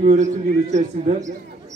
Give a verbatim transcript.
Öğretim yılı içerisinde